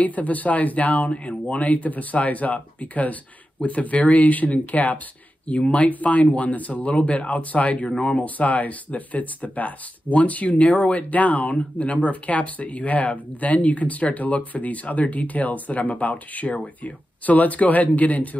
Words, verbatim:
eighth of a size down and one eighth of a size up, because with the variation in caps, you might find one that's a little bit outside your normal size that fits the best. Once you narrow it down, the number of caps that you have, then you can start to look for these other details that I'm about to share with you. So let's go ahead and get into it.